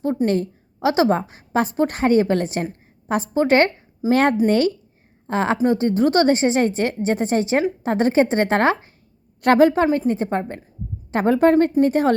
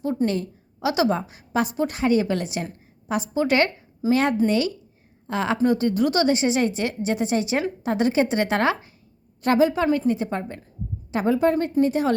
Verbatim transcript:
Passport নেই অথবা passport হারিয়ে ফেলেছেন, পাসপোর্টের মেয়াদ নেই, আপনি অতি দ্রুত দেশে চাইছে যেতে চাইছেন, তাদের ক্ষেত্রে তারা ট্রাভেল পারমিট নিতে পারবেন। ট্রাভেল পারমিট নিতে হলে